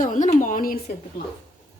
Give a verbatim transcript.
வந்து நம்ம ஆனியன் சேர்த்துக்கலாம்.